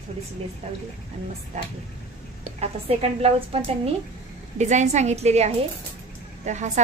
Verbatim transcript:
थोडीशी लेस लावली आणि मस्त आहे. आता सेकंड ब्लाउज पण त्यांनी डिझाईन सांगितलेली आहे. तर हा